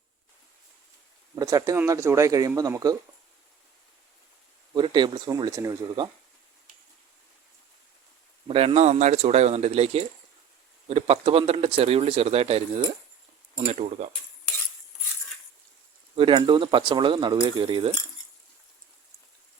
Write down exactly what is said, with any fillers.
നമ്മുടെ ചട്ടി നന്നായിട്ട് ചൂടായി കഴിയുമ്പോൾ നമുക്ക് ഒരു ടേബിൾ സ്പൂൺ വെളിച്ചെണ്ണ ഒഴിച്ച് കൊടുക്കാം. നമ്മുടെ എണ്ണ നന്നായിട്ട് ചൂടായി വന്നിട്ട് ഇതിലേക്ക് ഒരു പത്ത് പന്ത്രണ്ട് ചെറിയുള്ളി ചെറുതായിട്ട് അരിഞ്ഞത് ഒന്നിട്ട് കൊടുക്കാം. ഒരു രണ്ട് മൂന്ന് പച്ചമുളക് നടുവേ കീറിയത്,